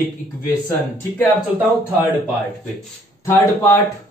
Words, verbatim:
एक इक्वेशन। ठीक है, अब चलता हूं थर्ड पार्ट पे। Third part